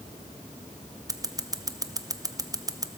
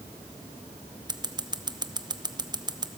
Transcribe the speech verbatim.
(no speech)